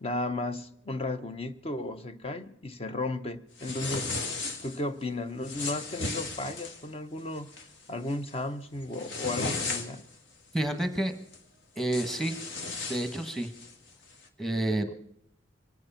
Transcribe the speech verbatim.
nada más un rasguñito o se cae y se rompe. Entonces, ¿tú qué opinas? ¿No, no has tenido fallas con alguno, algún Samsung o, o algo similar? Fíjate que eh, sí, de hecho sí. Eh,